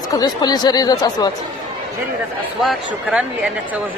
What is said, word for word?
تقدري تقولي جريدة أصوات؟ جريدة أصوات، شكرا لأن التواجد